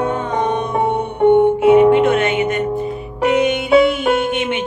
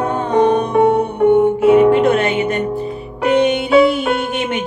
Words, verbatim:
गिर पे डोराई तेरी